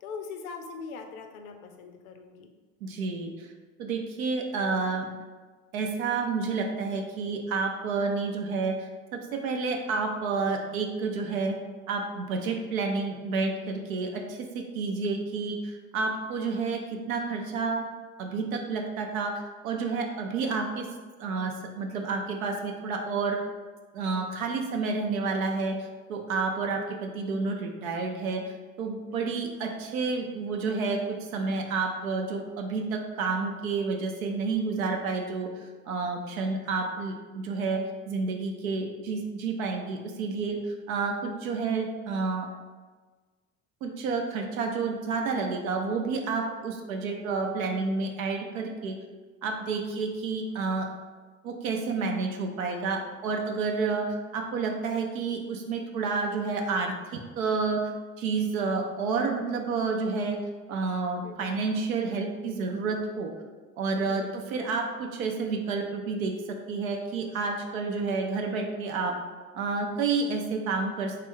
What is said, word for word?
तो उस हिसाब से मैं यात्रा करना पसंद करूँगी। जी। तो देखिए अ, ऐसा मुझे लगता है कि आपने जो है सबसे पहले आप अ, एक जो है आप बजट प्लानिंग बैठ करके अच्छे से कीजिए कि आपको जो है कितना खर्चा अभी तक लगता था और जो है अभी आपके स अ, स मतलब आपके पास में थोड़ा और अ, खाली समय रहने वाला है, तो आप और आपके पति दोनों रिटायर्ड हैं, तो बड़ी अच्छे वो जो है कुछ समय आप जो अभी तक काम के वजह से नहीं गुज़ार पाए जो अ, क्षण आप ल जो है ज़िंदगी के जी जी पाएँगी। इसीलिए अ, कुछ जो है अ कुछ खर्चा जो ज़्यादा लगेगा वो भी आप उस बजट अ, प्लानिंग में ऐड करके आप देखिए कि अ, वो कैसे मैनेज हो पाएगा और अगर अ, आपको लगता है कि उसमें थोड़ा जो है आर्थिक चीज़ और मतलब अ, जो है अ, हुँ, हुँ। फाइनेंशियल हेल्प की ज़रूरत हो और अ, तो फिर आप कुछ ऐसे विकल्प भी देख सकती है कि आजकल जो है घर बैठे आप अ, कई ऐसे काम कर स